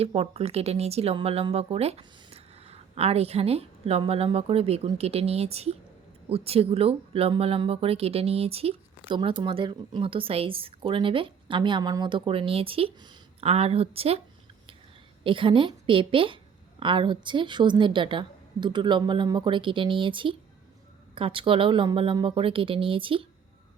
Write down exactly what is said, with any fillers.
পটল কেটে নিয়েছি লম্বা লম্বা করে, আর এখানে লম্বা লম্বা করে বেগুন কেটে নিয়েছি, উচ্ছেগুলোও লম্বা লম্বা করে কেটে নিয়েছি। তোমরা তোমাদের মতো সাইজ করে নেবে, আমি আমার মতো করে নিয়েছি। আর হচ্ছে এখানে পেঁপে আর হচ্ছে সজনের ডাঁটা দুটো লম্বা লম্বা করে কেটে নিয়েছি, কাঁচকলাও লম্বা লম্বা করে কেটে নিয়েছি।